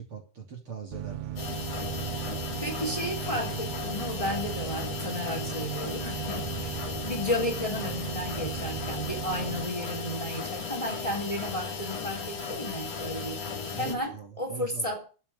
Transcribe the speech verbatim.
patlatır, tazeler. Peki şey fark ettim, o bende de var, Taner Aksoy'da. Bir cam ekranın önünden geçerken, bir aynalı yerinden geçerken hemen kendilerine baktığını fark ettim mi? Hemen o fırsat